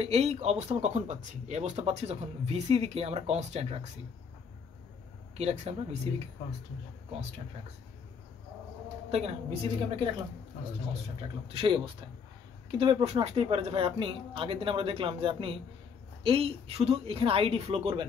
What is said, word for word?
এই অবস্থা আমরা কখন পাচ্ছি? এই অবস্থা পাচ্ছি যখন ভিসিভিকে আমরা কনস্ট্যান্ট রাখছি। কি রাখছি আমরা? ভিসিভিকে কনস্ট্যান্ট কনস্ট্যান্ট রাখছি, তাই না? ভিসিভিকে আমরা কি রাখলাম? কনস্ট্যান্ট রাখলাম। তো সেই অবস্থায় কিন্তু ভাই প্রশ্ন আসতেই পারে যে ভাই আপনি আগের দিন আমরা দেখলাম যে আপনি এই শুধু এখানে আইডি ফ্লো করবেন